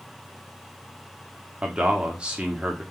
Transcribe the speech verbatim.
Abdallah, seeing her